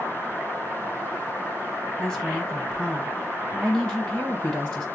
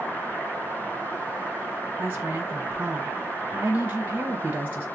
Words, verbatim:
As for Anthony Pye, why need you care if he does just